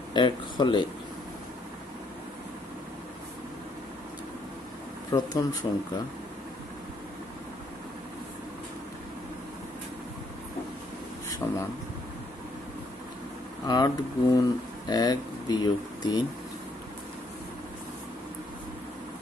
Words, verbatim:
এক হলে প্রথম সংখ্যা সমান আট গুণ এক বিয়োগ তিন